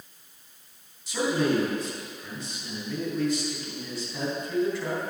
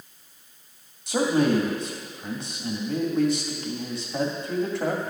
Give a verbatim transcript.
Certainly, said the prince, and immediately sticking his head through the trap,